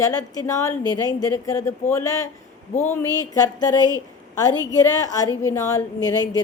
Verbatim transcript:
ஜலத்தினால் நிறைந்திருக்கிறது போல பூமி கர்த்தரை அறிகிற அறிவினால் நிறைந்திருக்கிறது.